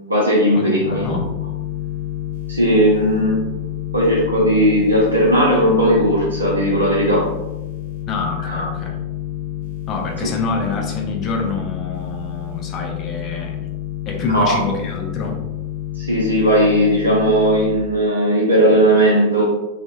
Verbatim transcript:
base limbrica, no? Sì, mh, poi cerco di, di alternare con un po' di corsa, ti dico la verità. Ah, ok, ok. No, perché sennò allenarsi ogni giorno sai che è più nocivo che No, altro. sì, sì, vai diciamo in eh, iperallenamento.